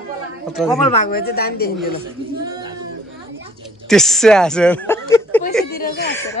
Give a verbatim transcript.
कपाल भएको चाहिँ दामी देखिँदैन त्यसै हाँसेर पैसा दिएर हाँसेर